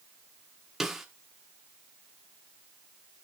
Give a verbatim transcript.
(no speech)